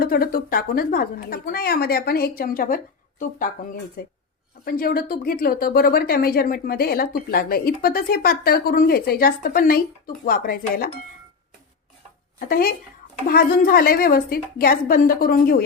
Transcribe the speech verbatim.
थोडं तूप टाकूनच भाजून घ्यायचं. पुन्हा यामध्ये आपण एक चमचाभर तूप टाकून घ्यायचंय. आपण जेवढं तूप घेतलं होतं बरोबर त्या मेजरमेंटमध्ये याला तूप लागलंय. इतपतच हे पातळ करून घ्यायचंय, जास्त पण नाही तूप वापरायचं याला. आता हे भाजून झालंय व्यवस्थित. गॅस बंद करून घेऊया.